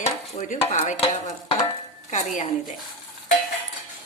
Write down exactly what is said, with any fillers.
ഒരു പാവയ്ക്ക വറുത്ത കറിയാണിത്.